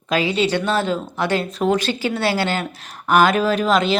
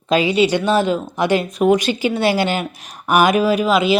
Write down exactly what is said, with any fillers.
കയ്യിലിരുന്നാലോ? അതെ, സൂക്ഷിക്കുന്നത് എങ്ങനെയാണ്? ആരും ആരും അറിയാ